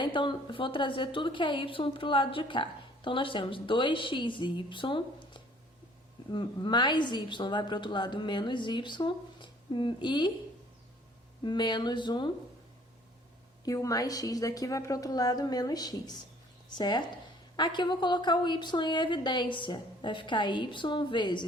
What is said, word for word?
Então, vou trazer tudo que é y para o lado de cá. Então, nós temos dois x y, mais y vai para o outro lado, menos y, e menos um, e o mais x daqui vai para o outro lado, menos x, certo? Aqui eu vou colocar o y em evidência, vai ficar y vezes